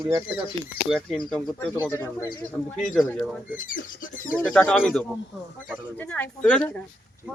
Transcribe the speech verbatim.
কুড়ি হাজার টাকা তুই দু হাজার টাকা ইনকাম করতে তো কত টাকা লাগবে? আমি ফ্রিতে হয়ে যাবো আমাদের টাকা আমি দেবো, ঠিক আছে?